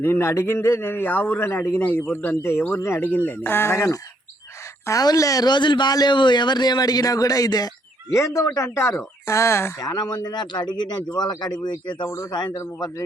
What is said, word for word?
నిన్ను అడిగిందే నేను యా ఊరని అడిగినా ఈ పొద్దు అంతే, ఎవరిని అడిగినలే అడగను. అవునులే, రోజులు బాగాలేవు, ఎవరిని ఏం అడిగినా కూడా ఇదే ఏందో ఒకటి అంటారు. చాలా మందిని అట్లా అడిగి నేను జీవాలకు అడిగి వచ్చేటప్పుడు సాయంత్రం పది